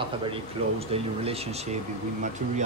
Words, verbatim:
have a very close daily relationship between material